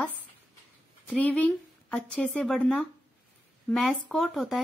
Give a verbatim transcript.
त्रिविंग अच्छे से बढ़ना, मैस्कॉट होता है